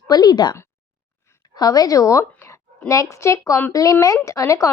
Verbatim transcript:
લીધા. હવે જુઓ નેક્સ્ટ છે કોમ્પ્લિમેન્ટ અને